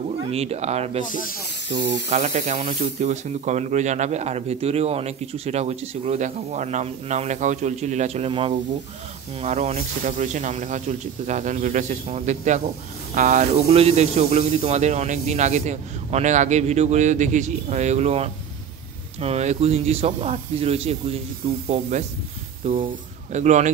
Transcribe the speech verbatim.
Mid আর basic. তো কালারটা কেমন হচ্ছে অতি অবশ্যই কিন্তু কমেন্ট করে জানাবে। আর ভেতরেও অনেক কিছু সেট আপ হচ্ছে, সেগুলো দেখাবো। আর নাম নাম লেখাও চলছে, লীলাচলের মহাবাবু, আরও অনেক সেট আপ রয়েছে, নাম লেখা চলছে। তো যার জন্য ভিডিওটা শেষ পর্যন্ত দেখতে থাকো। আর ওগুলো যে দেখছো ওগুলো কিন্তু তোমাদের অনেক দিন আগে অনেক আগে ভিডিও করে দেখিয়েছি। এগুলো একুশ ইঞ্চি সব, আট পিস রয়েছে একুশ ইঞ্চি টু পপ ব্যাস। তো এগুলো অনেক